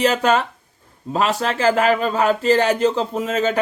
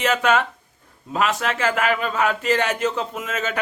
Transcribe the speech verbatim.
दिया था। भाषा के आधार पर भारतीय राज्यों का पुनर्गठन